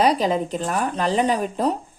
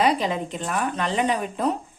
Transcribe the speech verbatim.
கிளறிக்கலாம். நல்லெண்ணெய் விட்டும்